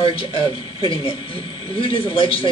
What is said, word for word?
charge of putting it, who does the legislature